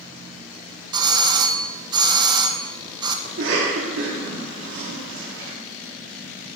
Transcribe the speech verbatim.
(no speech)